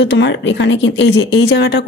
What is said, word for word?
তো তোমার এখানে কিন্তু এই যে এই জায়গাটা